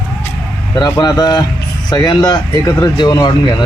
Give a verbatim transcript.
तर आपण आता सगळ्यांना एकत्र जेवण वाढून घेणार.